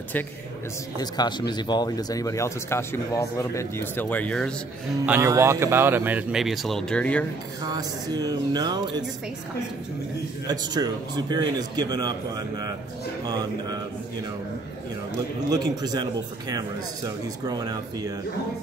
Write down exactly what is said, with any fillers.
Tick, his, his costume is evolving. Does anybody else's costume evolve a little bit? Do you still wear yours My on your walkabout? I mean, maybe it's a little dirtier. Costume, no. It's your face costume. That's true. Superion has given up on uh, on um, you know you know look, looking presentable for cameras, so he's growing out the. Uh,